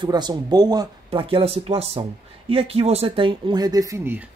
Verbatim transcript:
configuração boa para aquela situação. E aqui você tem um redefinir.